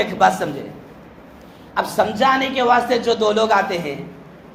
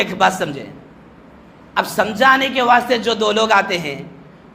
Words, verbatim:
एक बात समझे, अब समझाने के वास्ते जो दो लोग आते हैं